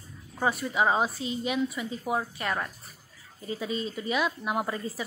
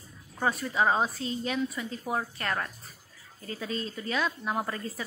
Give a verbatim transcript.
Crossed with R L C yen twenty-four karat. Jadi tadi itu dia nama per register